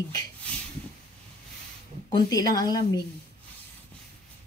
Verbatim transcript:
Kunti lang ang lamig.